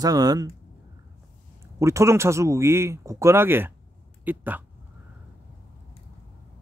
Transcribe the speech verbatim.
상은 우리 토종 차수국이 굳건하게 있다.